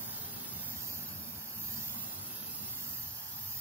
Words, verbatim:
(no speech)